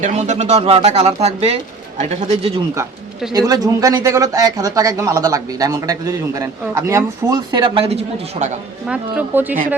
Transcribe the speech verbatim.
এর মধ্যে আপনার দশ বারোটা কালার থাকবে আর এটার সাথে যে ঝুমকা এগুলো ঝুমকা নিতে গেলে এক হাজার টাকা একদম আলাদা লাগবে ডায়মন্ড কাট একটা যদি ঝুমকা নেন আপনি আমি ফুল সেট আপনাকে দিচ্ছি পঁচিশশো টাকা মাত্র পঁচিশশো টাকা